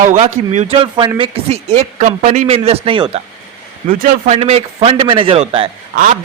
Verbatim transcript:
होगा कि mutual fund में किसी एक कंपनी में इन्वेस्ट नहीं होता, म्यूचुअल फंड में एक फंड मैनेजर होता है। आप